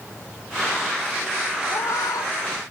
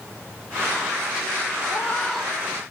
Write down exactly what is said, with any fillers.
(no speech)